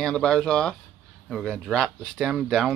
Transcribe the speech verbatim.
handlebars off, and we're going to drop the stem down